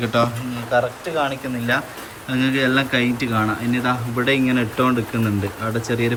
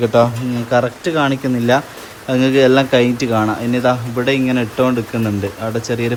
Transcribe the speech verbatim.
കേട്ടോ കറക്റ്റ് കാണിക്കുന്നില്ല, നിങ്ങൾക്ക് എല്ലാം കഴിഞ്ഞിട്ട് കാണാം. ഇനി ഇതാ ഇവിടെ ഇങ്ങനെ ഇട്ടുകൊണ്ട് നിൽക്കുന്നുണ്ട്. അവിടെ ചെറിയൊരു